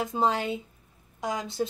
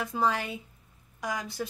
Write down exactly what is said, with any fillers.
of my um, subscribers.